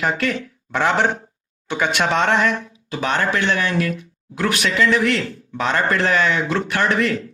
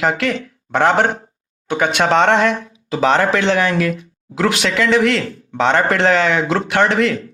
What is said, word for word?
उठा के बराबर, तो कक्षा बारह है तो बारह पेड़ लगाएंगे, ग्रुप सेकंड भी बारह पेड़ लगाएगा, ग्रुप थर्ड भी